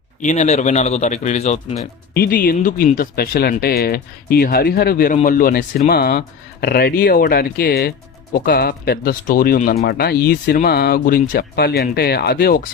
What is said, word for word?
ఈ నెల ఇరవై నాలుగో తారీఖు రిలీజ్ అవుతుంది. ఇది ఎందుకు ఇంత స్పెషల్ అంటే ఈ హరిహర వీరమల్లు అనే సినిమా రెడీ అవ్వడానికే ఒక పెద్ద స్టోరీ ఉందన్నమాట. ఈ సినిమా గురించి చెప్పాలి అంటే అదే ఒక